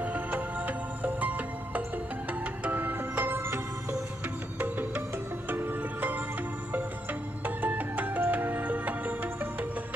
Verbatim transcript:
(no speech)